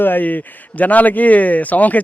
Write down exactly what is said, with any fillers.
అవి జనాలకి సౌండ్